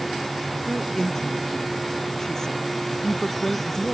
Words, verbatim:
"How interesting," she said. "You prefer dual